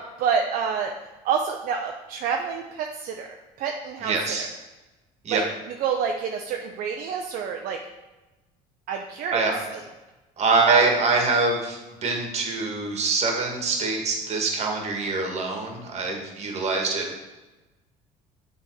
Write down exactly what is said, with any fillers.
But uh, also now traveling pet sitter, pet and house sitter. Yes. Like Yep. you go like in a certain radius or like I'm I curious. have I I have been to seven states this calendar year alone. I've utilized it